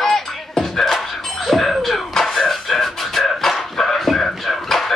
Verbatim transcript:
Step two, step two, step, step, step.